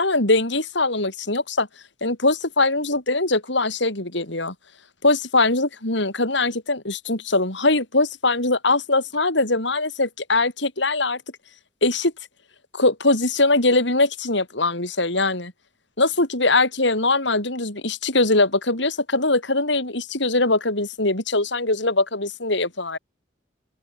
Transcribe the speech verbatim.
Tamamen dengeyi sağlamak için. Yoksa yani pozitif ayrımcılık denince kulağa şey gibi geliyor. Pozitif ayrımcılık hmm, kadın erkekten üstün tutalım. Hayır, pozitif ayrımcılık aslında sadece maalesef ki erkeklerle artık eşit ko- pozisyona gelebilmek için yapılan bir şey. Yani nasıl ki bir erkeğe normal dümdüz bir işçi gözüyle bakabiliyorsa kadın da kadın değil bir işçi gözüyle bakabilsin diye, bir çalışan gözüyle bakabilsin diye yapılan